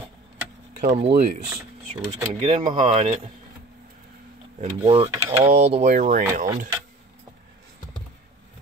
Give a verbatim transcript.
come loose. So we're just going to get in behind it and work all the way around.